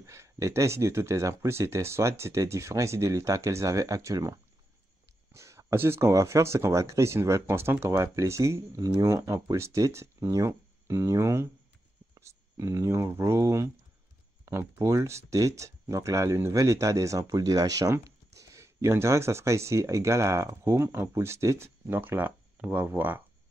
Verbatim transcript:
l'état ici de toutes les ampoules, c'était soit c'était différent ici de l'état qu'elles avaient actuellement. Ensuite, ce qu'on va faire, c'est qu'on va créer ici une nouvelle constante qu'on va appeler ici new ampoule state, new, new, new room ampoule state. Donc là, le nouvel état des ampoules de la chambre. Et on dirait que ça sera ici égal à room ampoule state. Donc là, on va voir